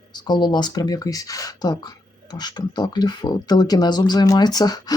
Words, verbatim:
Скалолаз прям якийсь. Так, Паш Пентаклів телекінезом займається.